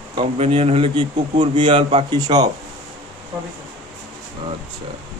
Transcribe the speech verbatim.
Companion হলে কি কুকুর বিড়াল পাখি সব? আচ্ছা।